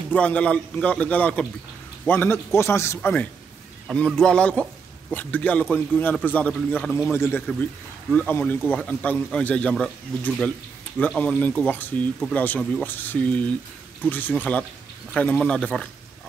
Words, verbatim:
droit nga laal nga laal code bi wante nag consensus bu amee am na droit laal ko wax dëgg yàlla kon ñaan président de la République nga xam ne moo mën a jël décret bi loolu amoon nañ ko wax en tant que O N G Jamra bu Diourbel loolu amoon nañ ko wax ci population bi wax ci tuuti suñu xalaat xëy na mën naa defar